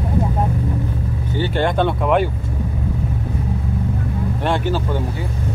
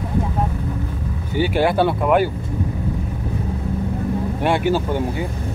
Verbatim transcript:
Sí, es que allá están los caballos. Entonces aquí nos podemos ir.